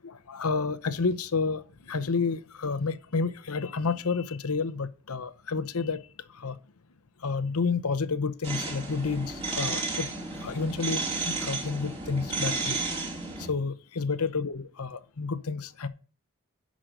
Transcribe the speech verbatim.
Uh, actually, it's uh, actually uh, may, maybe I don't- I'm not sure if it's real, but uh, I would say that uh, uh, doing positive good things like good deeds uh, would uh, eventually uh, bring good things back to you. So it's better to do uh, good things and